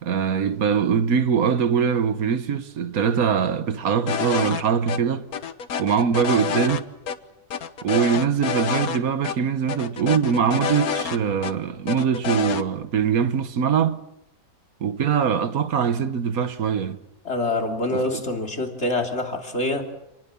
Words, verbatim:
آه، يبقى رودريجو واردا جولر وفينيسيوس التلاتة بيتحركوا كده بالحركة كده، ومعاهم مبابي قدام، وينزل فالفيردي بقى باك يمين زي ما انت بتقول، ومع مودريتش آه، مودريتش وبيلينجهام في نص ملعب، وكده اتوقع هيسد الدفاع شوية. انا ربنا يستر من الشوط التاني عشان انا حرفيا